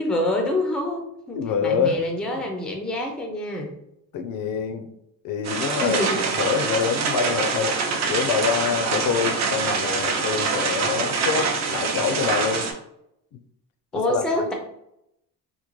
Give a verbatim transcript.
vợ, đúng hông? Bạn bè Vợ. là nhớ làm giảm giá cho nha. Tất nhiên, thì nếu mà lỡ mà đến ba mặt mà để bà qua chỗ tôi, ba mặt là tôi sẽ chốt lại chỗ cho bà luôn. Ủa, sao tại